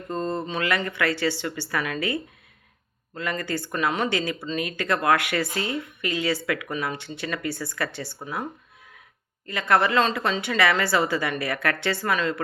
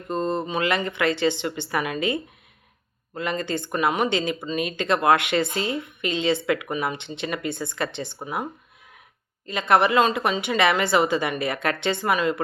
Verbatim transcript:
మీకు ముల్లంగి ఫ్రై చేసి చూపిస్తానండి. ముల్లంగి తీసుకున్నాము, దీన్ని ఇప్పుడు నీట్గా వాష్ చేసి ఫీల్ చేసి పెట్టుకుందాం. చిన్న చిన్న పీసెస్ కట్ చేసుకుందాం. ఇలా కవర్లో ఉంటే కొంచెం డ్యామేజ్ అవుతుందండి, కట్ చేసి మనం ఇప్పుడు